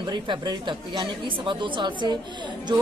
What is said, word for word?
जनवरी फरवरी तक, यानी कि सवा दो साल से जो